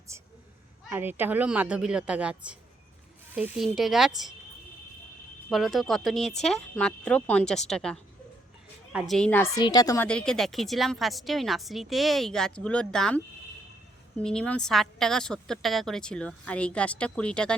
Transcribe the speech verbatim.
আর এটা হলো মাধবীলতা গাছ। এই তিনটে গাছ বলো তো কত নিয়েছে? মাত্র পঞ্চাশ টাকা। আর যেই নার্সারিটা তোমাদেরকে দেখিয়েছিলাম ফার্স্টে, ওই নার্সারিতে এই গাছগুলোর দাম মিনিমাম ষাট টাকা সত্তর টাকা করে ছিল, আর এই গাছটা কুড়ি টাকা